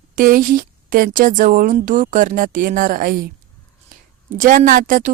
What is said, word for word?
तेही त्यांच्या जवळून दूर करण्यात येणार आहे. ज्या नात्यातून